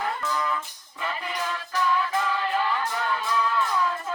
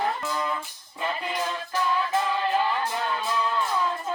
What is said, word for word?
(no speech)